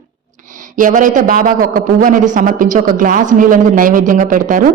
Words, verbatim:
ఎవరైతే బాబాకు ఒక పువ్వు అనేది సమర్పించి ఒక గ్లాస్ నీళ్ళు అనేది నైవేద్యంగా పెడతారో